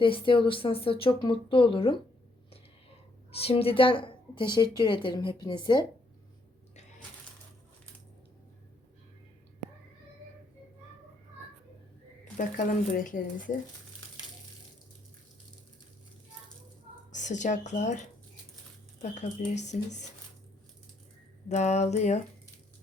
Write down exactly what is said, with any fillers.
desteği olursanız da çok mutlu olurum. Şimdiden teşekkür ederim hepinize. Bakalım böreklerimize. Sıcaklar, bakabilirsiniz, dağılıyor.